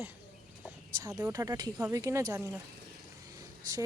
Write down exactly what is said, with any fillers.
ছাদে ওঠাটা ঠিক হবে কিনা জানি না। সে